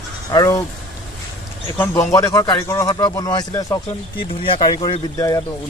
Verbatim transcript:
আৰু এখন বংগদেশৰ কাৰিকৰৰ হাতত বনোৱা হৈছিলে চাওকচোন কি ধুনীয়া কাৰিকৰী বিদ্যা ইয়াত